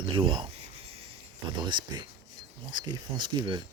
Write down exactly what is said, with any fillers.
de loi, pas de respect. Ils font ce qu'ils veulent.